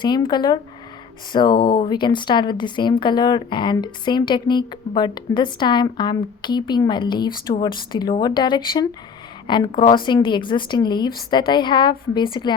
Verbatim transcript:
same color. So we can start with the same color and same technique, but this time I'm keeping my leaves towards the lower direction and crossing the existing leaves that I have. Basically